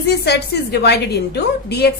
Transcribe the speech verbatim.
C sets is divided into dx